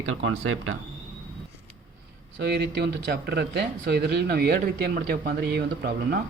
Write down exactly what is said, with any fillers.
Concept. So ಈ ರೀತಿ ಒಂದು ಚಾಪ್ಟರ್ ಇರುತ್ತೆ. ಸೊ ಇದರಲ್ಲಿ ನಾವು ಎರಡು ರೀತಿ ಏನು ಮಾಡ್ತೀವಪ್ಪ ಅಂದರೆ ಈ ಒಂದು ಪ್ರಾಬ್ಲಮ್ನ